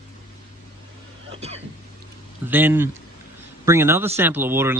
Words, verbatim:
Then bring another sample of water and